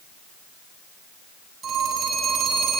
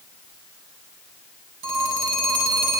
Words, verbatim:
(no speech)